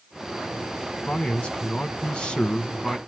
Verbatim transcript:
Clients cannot be served by